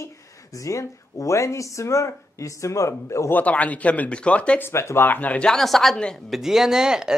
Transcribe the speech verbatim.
زين وين يستمر؟ يستمر هو طبعا يكمل بالكورتكس باعتبار احنا رجعنا صعدنا بدينا